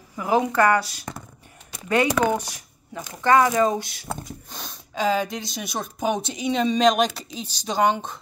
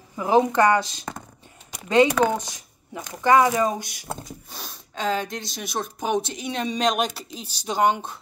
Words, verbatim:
roomkaas, bagels, avocado's. Uh, dit is een soort proteïnemelk, iets drank.